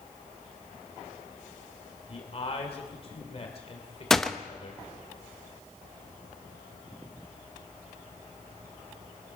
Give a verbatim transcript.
The eyes of the two met and fixed each other.